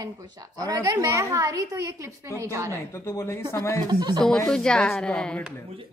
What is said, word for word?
Ten pushups. और अगर मैं हारी तो ये क्लिप्स पे नहीं जा रहा है। तो तू बोलेगी समय तो तो जा रहा है।